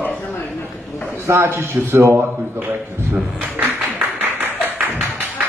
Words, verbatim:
Значи ще се ова кои да векне се.